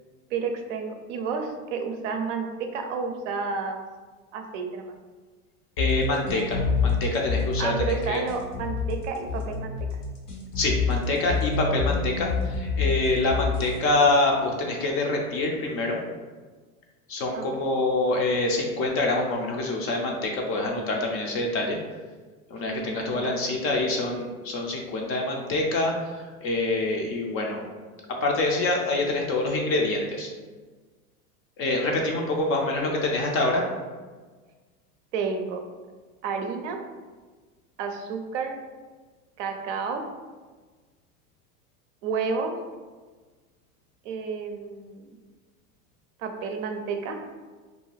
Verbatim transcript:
Pirex tengo. ¿Y vos eh, usas manteca o usas aceite nomás? Eh, manteca, manteca tenés que usar, Ah, pero tenés usas que... lo, manteca y papel manteca. Sí, manteca y papel manteca. Eh, la manteca vos tenés que derretir primero. Son Ok. como eh, cincuenta gramos más o menos que se usa de manteca, puedes anotar también ese detalle. Una vez que tengas tu balancita ahí son, son cincuenta de manteca. Eh, y bueno, aparte de eso ya, ahí ya tenés todos los ingredientes. Eh, repetimos un poco más o menos lo que tenés hasta ahora. Tengo harina, azúcar, cacao, huevo, em, papel manteca